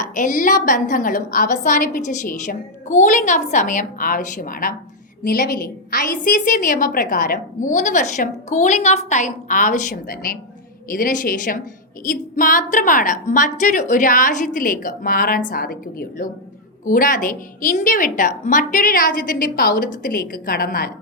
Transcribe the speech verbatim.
എല്ലാ ബന്ധങ്ങളും അവസാനിപ്പിച്ച ശേഷം കൂളിംഗ് ഓഫ് സമയം ആവശ്യമാണ്. നിലവിലെ ഐ സി സി നിയമപ്രകാരം മൂന്ന് വർഷം കൂളിംഗ് ഓഫ് ടൈം ആവശ്യം തന്നെ. ഇതിനുശേഷം ഇത് മാത്രമാണ് മറ്റൊരു രാജ്യത്തിലേക്ക് മാറാൻ സാധിക്കുകയുള്ളൂ. കൂടാതെ ഇന്ത്യ വിട്ട് മറ്റൊരു രാജ്യത്തിന്റെ പൗരത്വത്തിലേക്ക് കടന്നാൽ